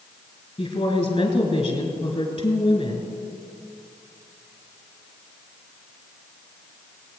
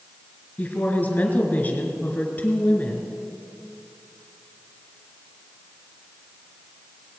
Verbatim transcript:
before his mental vision hovered two women.